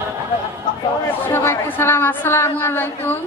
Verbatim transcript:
সবাইকে সালাম, আসসালামু আলাইকুম।